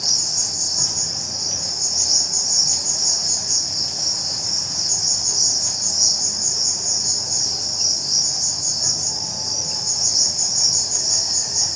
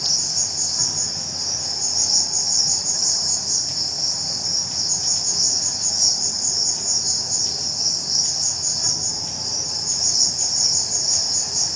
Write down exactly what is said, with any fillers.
(no speech)